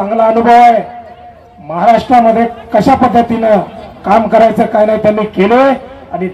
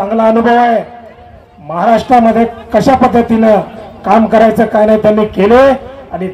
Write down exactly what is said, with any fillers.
चांगला अनुभव आहे. महाराष्ट्रामध्ये कशा पद्धतीनं काम करायचं काय नाही त्यांनी केले आणि